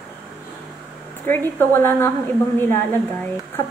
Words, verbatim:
After dito, wala na akong ibang nilalagay.